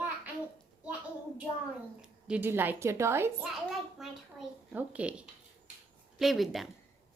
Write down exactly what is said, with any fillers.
Yeah, I'm yeah, enjoying. Did you like your toys? Yeah, I like my toys. Okay. Play with them.